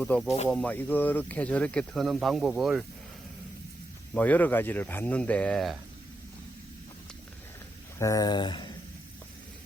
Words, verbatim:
도 보고 뭐 이렇게 저렇게 트는 방법을 뭐 여러 가지를 봤는데 에,